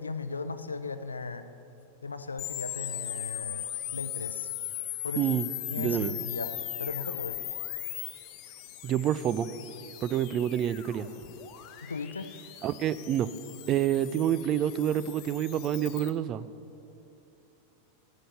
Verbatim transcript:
Dios mío, yo demasiado quería tener, demasiado quería tener Play tres. Mm, yo también. Pero no puedo. Yo por FOMO, porque mi primo tenía, yo quería. Aunque no. Eh, tipo mi Play dos tuve re poco tiempo y mi papá vendió porque no se usaba.